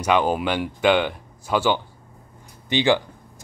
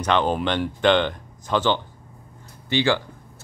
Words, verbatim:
查我们的操作。第一个，